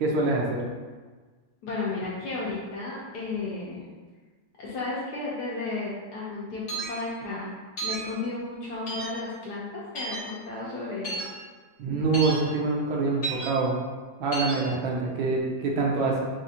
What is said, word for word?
¿Qué sueles hacer? Bueno, mira que ahorita, eh, sabes que desde algún tiempo para acá le he cogido mucho amor a las plantas, te había contado sobre eso. No, ese tema nunca lo habíamos tocado. Háblame bastante. ¿Qué, qué tanto hace?